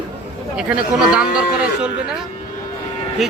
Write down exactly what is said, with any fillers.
এখানে কোনো দাম দর করা চলবে না।